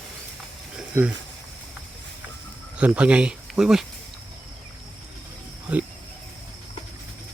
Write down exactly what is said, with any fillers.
อืมเอิ้นพ่อใหญ่อุ้ยอุ้ยเฮ้ย